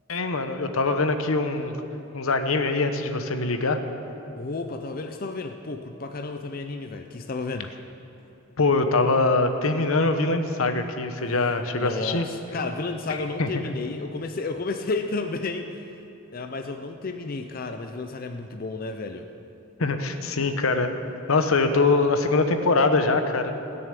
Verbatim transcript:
Tem, mano. Eu tava vendo aqui um- uns anime aí antes de você me ligar. Opa, tava vendo o que você tava vendo? Pô, curto pra caramba também anime, velho. O que você tava vendo? Pô, eu tava terminando o Vinland Saga aqui. Você já chegou a assistir? Nossa, cara, Vinland Saga eu não terminei. Eu comecei, eu comecei também, né, mas eu não terminei, cara. Mas Vinland Saga é muito bom, né, velho? Sim, cara. Nossa, eu tô na segunda temporada já, cara.